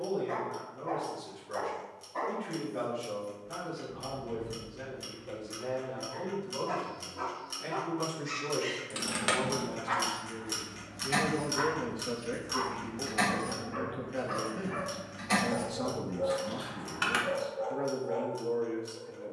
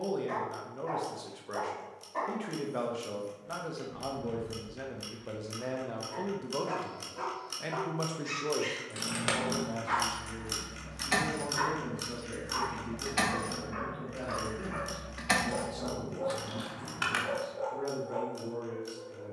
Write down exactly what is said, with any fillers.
fully notice this expression. We treat Belishov not as an envoy from his enemy, but as a man now fully devoted to him, and who must rejoice in his noble master's community. We are one working with such excellent people who took that very thing. All self-beliefs must be glorious, rather glorious